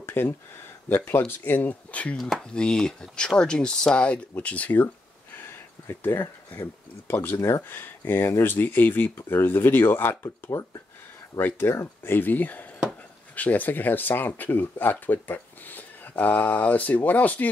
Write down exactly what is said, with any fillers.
pin that plugs into the charging side, which is here, right there. It plugs in there, and there's the A V, or the video output port, right there. A V. Actually, I think it has sound too, output. But uh, let's see, what else do you?